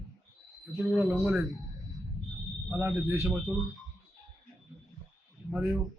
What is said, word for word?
ఎప్పుడు కూడా లొంగలేదు. అలాంటి దేశభక్తుడు మరియు